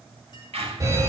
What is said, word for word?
(no speech)